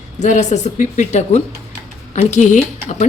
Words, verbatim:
जरासं असं पीठ पीठ टाकून आणखी हे आपण